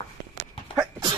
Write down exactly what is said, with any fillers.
(no speech)